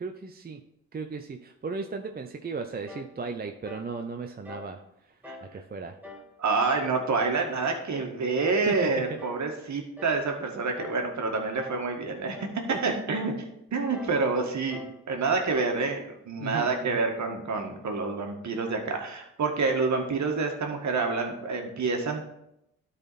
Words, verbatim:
Creo que sí, creo que sí. Por un instante pensé que ibas a decir Twilight, pero no, no me sonaba a que fuera. Ay, no, Twilight, nada que ver. Pobrecita esa persona que, bueno, pero también le fue muy bien, ¿eh? Pero sí, nada que ver, ¿eh? Nada que ver con, con, con los vampiros de acá. Porque los vampiros de esta mujer hablan, empiezan